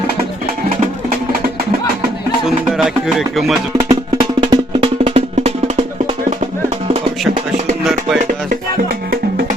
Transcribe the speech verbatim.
सुंदर आखीव रेखीव मजबूत पाहू शकता. सुंदर पैदास